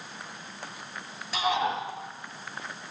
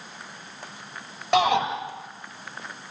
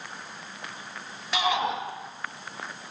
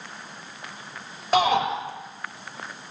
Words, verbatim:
(no speech)